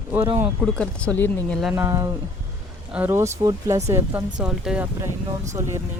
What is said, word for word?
உரம் கொடுக்கறது சொல்லியிருந்தீங்கல்ல, நான் rose food plus Epsom salt அப்புறம் இன்னொன்று சொல்லியிருந்தீங்க.